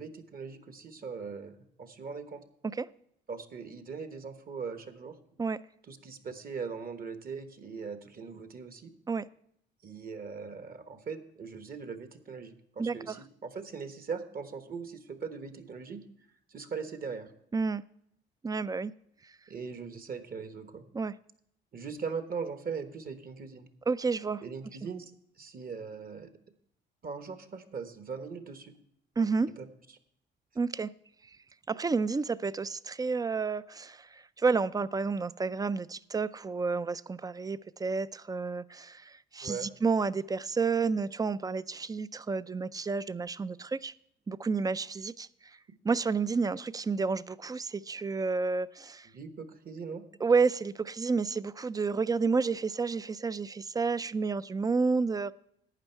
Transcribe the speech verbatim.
veille technologique aussi sur, heu, en suivant des comptes. OK. Parce qu'ils donnaient des infos, heu, chaque jour. Ouais. Tout ce qui se passait, heu, dans le monde de la tech et heu, toutes les nouveautés aussi Ouais. et heu, en fait, je faisais de la veille technologique parce que D'accord. si en fait, c'est nécessaire dans le sens où si tu fais pas de veille technologique, tu seras laissé derrière Mmh. Ouais, bah, oui. et je faisais ça avec les réseaux, quoi. Ouais. Jusqu'à maintenant, j'en fais mais plus avec LinkedIn OK, je vois. et OK. LinkedIn, c c'est, heu, par jour, je crois, je passe vingt minutes dessus Mmh mh. et pas plus. OK. Après LinkedIn, ça peut être aussi très, heu, tu vois, là, on parle, par exemple, d'Instagram, de TikTok où, heu, on va se comparer peut-être, heu, Ouais. physiquement à des personnes, tu vois? On parlait de filtres, heu, de maquillage, de machin, de trucs, beaucoup d'images physiques. Moi, sur LinkedIn, il y a un truc qui me dérange beaucoup, c'est que, heu L'hypocrisie, non? ouais, c'est l'hypocrisie, mais c'est beaucoup de: «Regardez-moi, j'ai fait ça, j'ai fait ça, j'ai fait ça, je suis le meilleur du monde, heu»